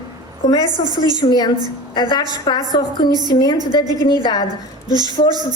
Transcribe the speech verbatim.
Começam, felizmente, a dar espaço ao reconhecimento da dignidade, do esforço de